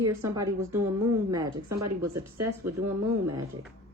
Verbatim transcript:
Here somebody was doing moon magic. Somebody was obsessed with doing moon magic.